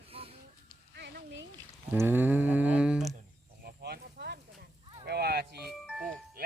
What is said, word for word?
ไอ้น้องนิ้งอืมแปลว่าที่ปลูก